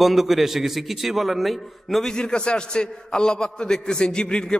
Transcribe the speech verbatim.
বন্ধ করে এসে গেছে, কিছুই বলার নাই। নবীজির কাছে আসছে, আল্লাহ পাক তো দেখতেছেন জিবরিলকে